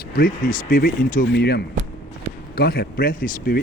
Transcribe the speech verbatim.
breathed His Spirit into Miriam. God had breathed His Spirit